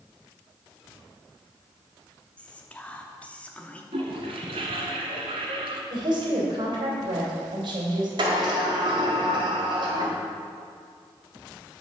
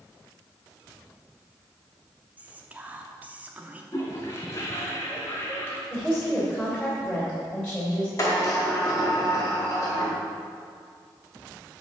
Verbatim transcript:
The history of contract rent and changes